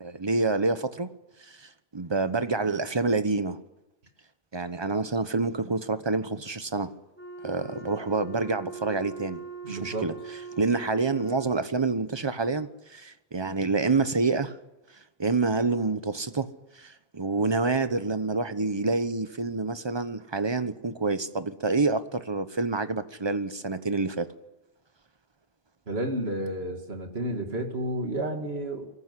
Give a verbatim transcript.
ليا ليا فترة ب- برجع للأفلام القديمة. يعني أنا مثلا فيلم ممكن أكون اتفرجت عليه من خمستاشر سنة، أه بروح ب- برجع بتفرج عليه تاني، مفيش مشكلة. بالظبط. لأن حاليا معظم الأفلام المنتشرة حاليا يعني لا إما سيئة يا إما أقل من متوسطة. ونوادر لما الواحد يلاقي فيلم مثلا حاليا يكون كويس. طب أنت إيه أكتر فيلم عجبك خلال السنتين اللي فاتوا؟ خلال آه، السنتين اللي فاتوا يعني